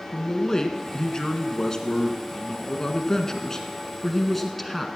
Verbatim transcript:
From the lake, he journeyed westward, not without adventures, for he was attacked